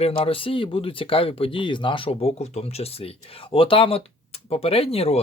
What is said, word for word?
на Росії будуть цікаві події з нашого боку в тому числі. Отам от попередній розділ